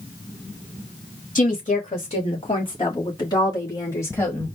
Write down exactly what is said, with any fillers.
Jimmy Scarecrow stood in the corn stubble with the doll baby under his coat and